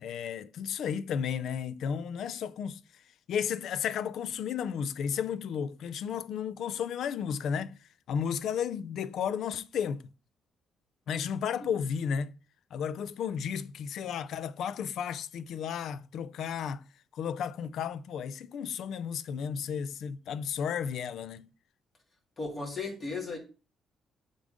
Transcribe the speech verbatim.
É, tudo isso aí também, né? Então não é só. Cons... E aí você, você acaba consumindo a música. Isso é muito louco, porque a gente não, não consome mais música, né? A música ela decora o nosso tempo. A gente não para pra ouvir, né? Agora, quando você põe um disco que, sei lá, a cada quatro faixas tem que ir lá, trocar, colocar com calma, pô, aí você consome a música mesmo, você, você absorve ela, né? Pô, com certeza.